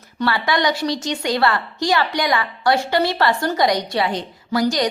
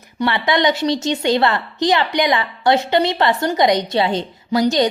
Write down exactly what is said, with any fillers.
माता लक्ष्मीची सेवा ही आपल्याला अष्टमीपासून करायची आहे, म्हणजे